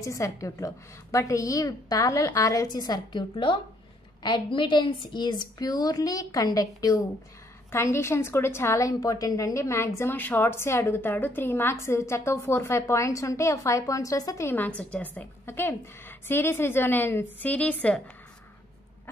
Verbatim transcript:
సర్క్యూట్లో. బట్ ఈ parallel RLC సర్క్యూట్లో admittance is purely conductive. Conditions కూడా చాలా ఇంపార్టెంట్ అండి. మ్యాక్సిమం షార్ట్సే అడుగుతాడు. త్రీ మార్క్స్ చక్కగా ఫోర్ ఫైవ్ పాయింట్స్ ఉంటాయి. ఆ ఫైవ్ పాయింట్స్ వస్తే త్రీ మార్క్స్ వచ్చేస్తాయి. Okay, series resonance series